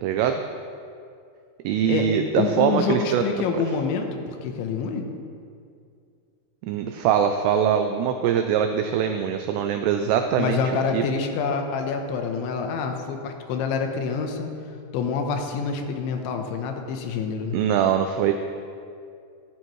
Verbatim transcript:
tá ligado? É, E da o, o forma que jogo eles explica em tratam. algum momento por que que ela é imune? Hum, Fala, fala alguma coisa dela que deixa ela imune. Eu só não lembro Mas é uma exatamente o que. característica aleatória, não é? Ela, ah, foi part- quando ela era criança, tomou uma vacina experimental, não foi nada desse gênero, né? Não, não foi.